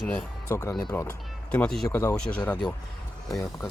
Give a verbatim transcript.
co kradnie prąd. W tym Matizie okazało się, że radio